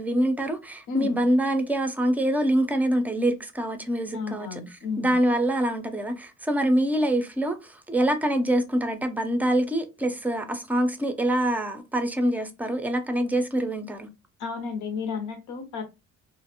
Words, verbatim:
వినుంటారు. మీ హ్మ్. బంధానికి ఆ సాంగ్‌కి ఏదో లింక్ అనేది ఉంటది. లిరిక్స్ కావచ్చు, మ్యూజిక్ కావచ్చు. అవునవును. హ్మ్. దానివల్ల అలా ఉంటది గదా! సో, మరి మీ లైఫ్‌లో ఎలా కనెక్ట్ జేసుకుంటారు? అంటే బంధాలకి ప్లస్ ఆ సాంగ్స్‌ని ఎలా పరిచయం జేస్తారు? ఎలా కనెక్ట్ జేసి మీరు వింటారు? అవునండి. మీరన్నట్టు ప్ర